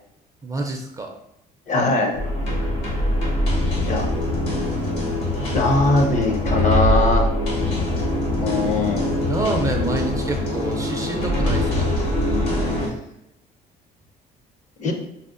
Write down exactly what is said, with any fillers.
マジっすか。いや、はい。いや、ラーメンかな。うん。ラーメン毎日結構し、しんどくないっすか？え、